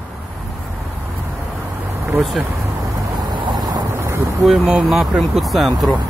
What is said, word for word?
Коротше, шурпуємо в напрямку центру.